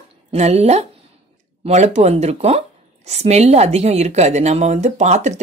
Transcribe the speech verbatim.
நல்லா முளைப்பு வந்திருக்கும். ஸ்மெல் அதிகம் இருக்காது. நம்ம வந்து பாத்திரத்துக்கு